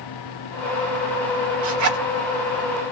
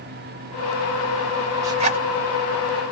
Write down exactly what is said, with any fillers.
(no speech)